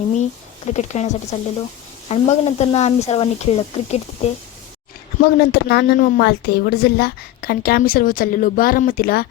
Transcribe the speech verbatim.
मी cricket खेळण्यासाठी चाललेलो आणि मग नंतर ना आम्ही सर्वांनी खेळलं क्रिकेट तिथे. मग नंतर ना अण्णा मम्मा आलते वडजरला, कारण की आम्ही सर्व चाललेलो बारामतीला